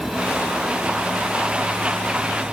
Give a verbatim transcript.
(no speech)